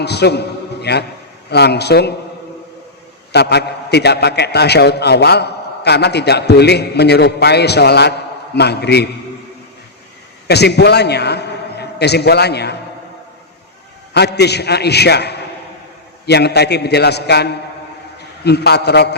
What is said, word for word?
langsung ya, langsung tidak pakai tasyahud awal karena tidak boleh menyerupai sholat maghrib. Kesimpulannya, kesimpulannya hadis Aisyah yang tadi menjelaskan empat rakaat